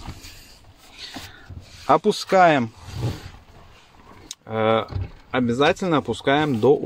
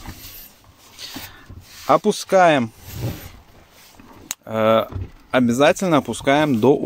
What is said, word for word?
Опускаем. Обязательно опускаем до